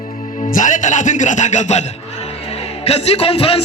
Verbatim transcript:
ዛሬ ጠላትን ግራ ታጋባለህ። ከዚህ ኮንፈረንስ